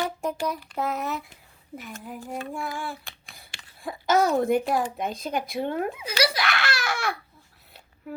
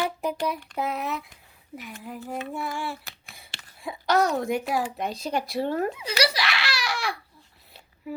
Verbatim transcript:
어우, 내가 날씨가 좀 늦었어!